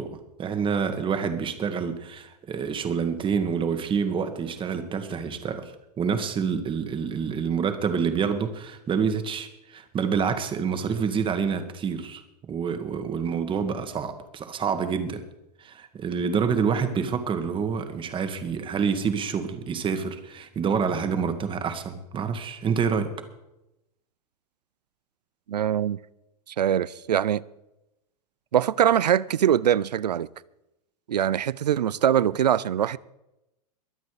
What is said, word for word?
احنا الواحد بيشتغل آه، شغلانتين، ولو في وقت يشتغل التالتة هيشتغل، ونفس ال- ال- ال- ال- المرتب اللي بياخده ما بيزيدش، بل بالعكس المصاريف بتزيد علينا كتير، و- و- والموضوع بقى صعب، بقى صعب جدا، لدرجة الواحد بيفكر اللي هو مش عارف ي- هل يسيب الشغل يسافر يدور على حاجة مرتبها أحسن. معرفش أنت إيه رأيك؟ آه، مش عارف يعني. بفكر اعمل حاجات كتير قدام، مش هكدب عليك. يعني حتة المستقبل وكده عشان الواحد